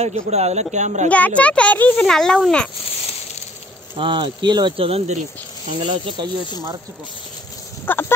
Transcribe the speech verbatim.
வைக்க கூடாதுல கேமரா இங்க அச்சா தெரியுது நல்லா உன்ன ஆ கீழ வச்சா தான் தெரியும் அங்கல வச்ச கை வச்சு மறைச்சுக்கும்